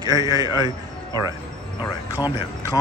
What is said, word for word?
Hey, hey, hey. All right, all right. Calm down. Calm